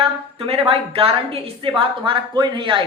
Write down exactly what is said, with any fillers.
तो मेरे भाई गारंटी इससे बाहर तुम्हारा कोई नहीं आएगा।